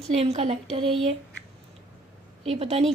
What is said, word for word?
flame का lighter है ये ये पता नहीं